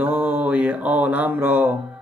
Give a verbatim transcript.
خدای عالم را